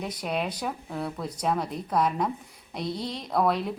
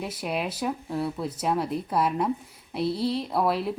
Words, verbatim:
ശേഷം പൊരിച്ചാൽ മതി. കാരണം ഈ ഓയിൽ